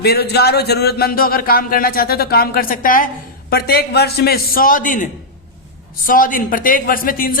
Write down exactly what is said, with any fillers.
बेरोजगार हो, जरूरतमंद हो, अगर काम करना चाहता है तो काम कर सकता है। प्रत्येक वर्ष में सौ दिन सौ दिन प्रत्येक वर्ष में तीन सौ